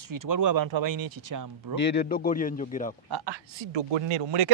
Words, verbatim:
street waliwo abantu abayina ekikyamu bro. Lye ddogo lye njogerako. Ah ah si ddogo nnero muleke